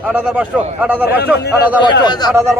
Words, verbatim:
আট হাজার পাঁচশো আট হাজার পাঁচশো আট হাজার পাঁচশো আট হাজার